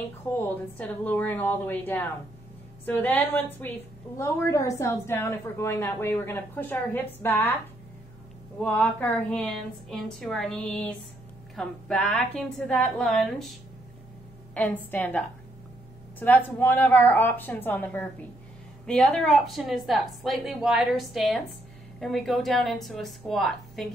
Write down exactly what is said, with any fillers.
cold instead of lowering all the way down. So then once we've lowered ourselves down, if we're going that way, we're going to push our hips back, walk our hands into our knees, come back into that lunge, and stand up. So that's one of our options on the burpee. The other option is that slightly wider stance, and we go down into a squat. Think